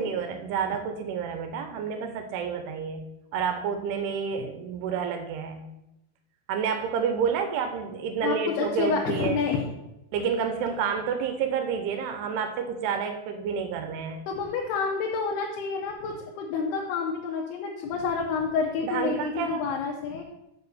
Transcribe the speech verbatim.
नहीं हो रहा है, ज़्यादा कुछ नहीं हो रहा बेटा, हमने बस सच्चाई बताई है और आपको उतने में ही बुरा लग गया है। हमने आपको कभी बोला कि आप इतना लेट होके उठती है? लेकिन कम से कम काम तो ठीक से कर दीजिए ना, हम आपसे कुछ ज़्यादा एक्सपेक्ट भी नहीं कर रहे हैं। तो मम्मी काम भी तो होना चाहिए ना, कुछ कुछ ढंग का काम भी तो होना चाहिए। मैं सुबह सारा काम करके दोबारा से